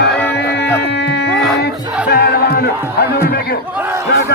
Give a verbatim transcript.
पहलवान